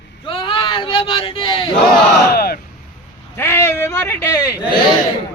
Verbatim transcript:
జోహార్ వేమారెడ్డి జోహార్ జై వేమారెడ్డి జై